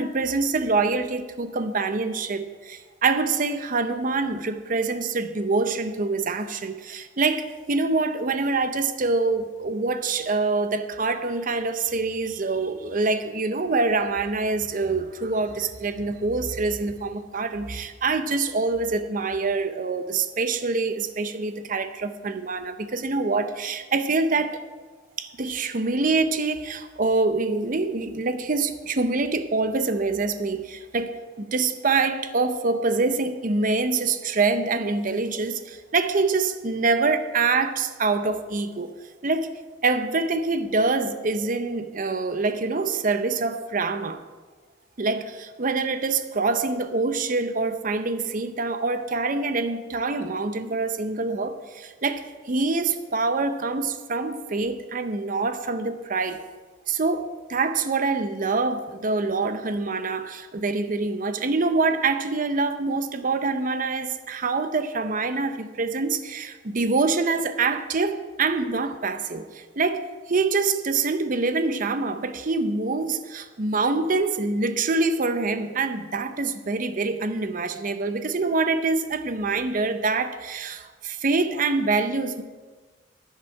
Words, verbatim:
represents the loyalty through companionship. I would say Hanuman represents the devotion through his action. Like, you know what, whenever I just uh, watch uh, the cartoon kind of series, uh, like, you know, where Ramayana is uh, throughout displayed in the whole series in the form of cartoon, I just always admire uh, the especially, especially the character of Hanumana, because you know what, I feel that the humility or like his humility always amazes me. Like, despite of uh, possessing immense strength and intelligence, like he just never acts out of ego. Like, everything he does is in uh, like, you know, service of Rama. Like, whether it is crossing the ocean or finding Sita or carrying an entire mountain for a single hope, like his power comes from faith and not from the pride. So that's what I love the Lord Hanumana very very much. And you know what actually I love most about Hanumana is how the Ramayana represents devotion as active and not passive. Like, he just doesn't believe in Rama, but he moves mountains literally for him, and that is very very unimaginable, because you know what, it is a reminder that faith and values